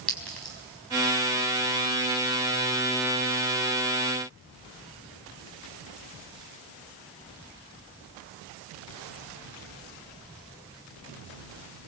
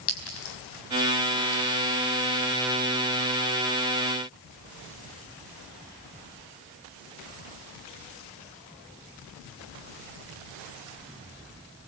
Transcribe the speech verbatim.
(no speech)